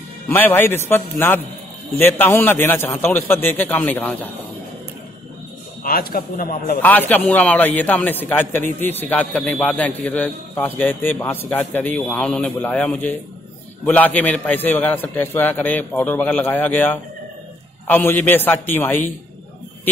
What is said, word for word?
मैं भाई रिश्वत ना लेता हूँ ना देना चाहता हूँ, रिश्वत दे के काम नहीं कराना चाहता हूँ। आज का पूरा मामला आज का पूरा मामला ये था, हमने शिकायत करी थी। शिकायत करने के बाद एंटी के पास गए थे, वहाँ शिकायत करी, वहाँ उन्होंने बुलाया मुझे, बुला के मेरे पैसे वगैरह सब टेस्ट वगैरह करे, पाउडर वगैरह लगाया गया। अब मुझे मेरे साथ टीम आई,